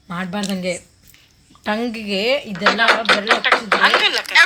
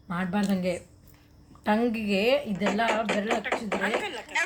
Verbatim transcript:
ಮಾಡಬಾರ್ದಂಗೆ ಟಂಗಿಗೆ ಇದೆಲ್ಲ ಬೆಲ್ಲ